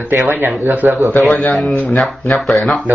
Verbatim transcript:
แต่ว่ายังเอื้อเฟื้อเผื่อแต่ว่ายังยับยับแปะเนาะ